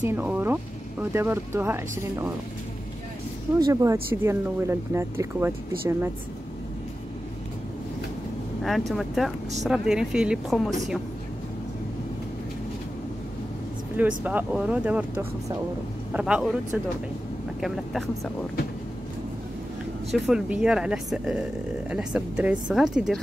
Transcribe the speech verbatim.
ستين اورو ودابا ردوها عشرين اورو. وجابوا هادشي ديال النويله البنات، تريكوات البيجامات. ها انتم حتى الشراب دايرين فيه لي بروموسيون، سبلوه سبعة اورو دابا ردوه خمسة اورو، ربعة اورو تسعة وربعين، ما كامله حتى خمسة اورو. شوفوا البيار على حساب على حساب الدراري الصغار تيدير